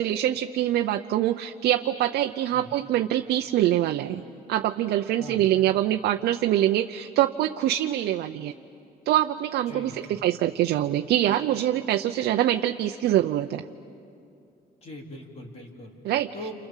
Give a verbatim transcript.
Relationship की ही मैं बात कहूँ कि आपको पता है कि हाँ, आपको एक मेंटल पीस मिलने वाला है। आप अपनी गर्लफ्रेंड से हाँ, मिलेंगे, आप अपने पार्टनर से मिलेंगे, तो आपको एक खुशी मिलने वाली है। तो आप अपने काम को भी जी, सैक्रिफाइस करके जाओगे कि यार मुझे अभी पैसों से ज़्यादा मेंटल पीस की ज़रूरत है, जी, बिल्कुल, बिल्कुल। राइट? तो